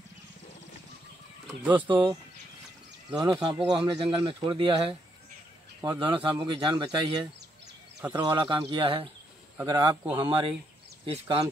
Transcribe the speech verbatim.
दोस्तों, दोनों सांपों को हमने जंगल में छोड़ दिया है और दोनों सांपों की जान बचाई है। खतरों वाला काम किया है। अगर आपको हमारे इस काम